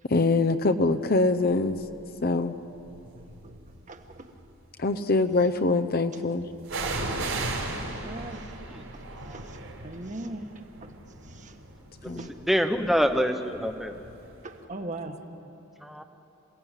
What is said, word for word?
and a couple of cousins. So I'm still grateful and thankful. Amen. Darren, who died last year? Oh, wow.